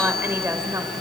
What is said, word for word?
Uh, and he does nothing.